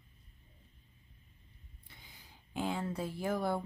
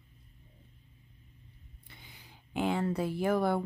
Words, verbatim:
And the YOLO